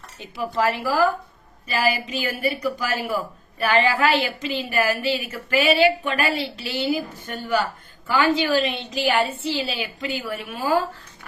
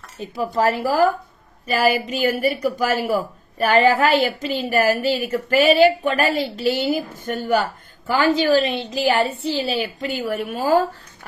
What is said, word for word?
இப்ப பாருங்க எப்படி வந்திருக்கு பாருங்க, அழகா எப்படி இந்த வந்து இதுக்கு பேரே குடல் இட்லின்னு சொல்லுவா. காஞ்சிபுரம் இட்லி அரிசியில எப்படி வருமோ